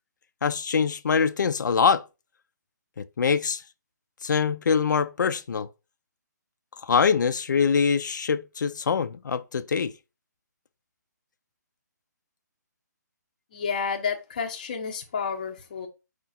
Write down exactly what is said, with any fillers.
has changed my routines a lot. It makes them feel more personal. Kindness really shifts the tone of the day. Yeah, that question is powerful.